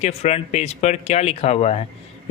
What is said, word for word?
के front page पर क्या लिखा हुआ है।